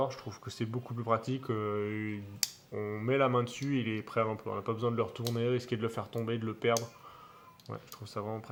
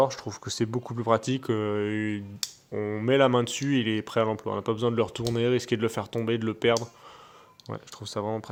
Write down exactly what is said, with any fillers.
Je trouve que c'est beaucoup plus pratique. Euh, on met la main dessus, il est prêt à l'emploi. On n'a pas besoin de le retourner, risquer de le faire tomber, de le perdre. Ouais, je trouve ça vraiment pratique.